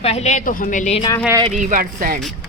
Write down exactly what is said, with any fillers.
पहले तो हमें लेना है रिवर सैंड।